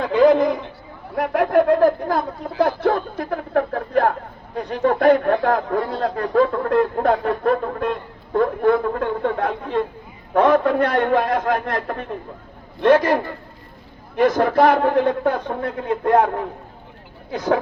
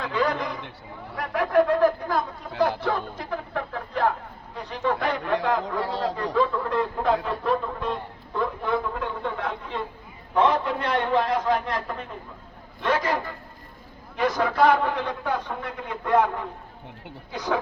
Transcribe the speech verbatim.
है नहीं। मैं बैठे बैठे बिना मतलब का जो चित्र वितरण कर दिया। किसी को कहीं फेंका, धोरमिला के दो टुकड़े, कूड़ा के दो टुकड़े, दो दो टुकड़े उधर डाल दिए। बहुत अन्याय हुआ, ऐसा अन्याय कभी नहीं हुआ। लेकिन ये सरकार मुझे लगता है सुनने के लिए तैयार नहीं। इस